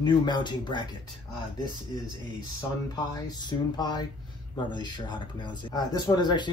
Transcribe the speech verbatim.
new mounting bracket. Uh, this is a Sunpie, Sunpie. I'm not really sure how to pronounce it. Uh, this one is actually